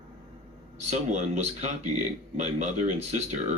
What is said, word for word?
Someone was copying my mother and sister